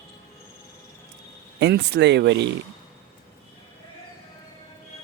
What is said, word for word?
in slavery.